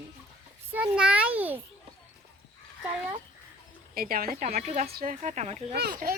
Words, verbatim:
So nice. এটা আমাদের tomato গাছটা দেখা, টমেটো গাছটা